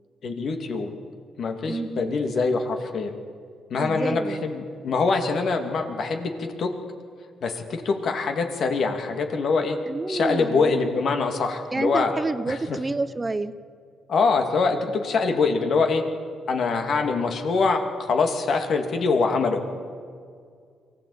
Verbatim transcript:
اليوتيوب ما فيش إمم. بديل زيه حرفيًا، مهما إن أنا إزاي؟ باحب ما هو عشان أنا ب باحب التيك توك، بس التيك توك حاجات سريعة، حاجات اللي هو إيه، شقلب إمم. واقلب بمعنى أصح، يعني اللي أنت هو بتحب الفيديوهات الطويلة شوية. آه، اللي هو التيك توك شقلب واقلب، اللي هو إيه، أنا هاعمل مشروع خلاص في آخر الفيديو هو عمله.